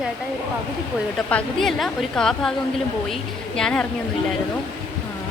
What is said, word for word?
ചേട്ടാ ഒരു പകുതി പോയി കേട്ടോ, പകുതിയല്ല ഒരു കാ ഭാഗമെങ്കിലും പോയി. ഞാൻ ഇറങ്ങിയൊന്നുമില്ലായിരുന്നു.